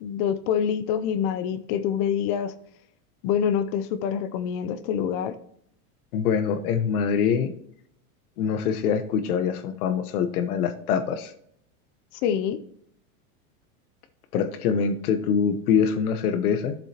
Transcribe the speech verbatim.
dos pueblitos y Madrid que tú me digas, bueno, no te súper recomiendo este lugar. Bueno, en Madrid, no sé si has escuchado, ya son famosos el tema de las tapas. Sí, Prácticamente tú pides una cerveza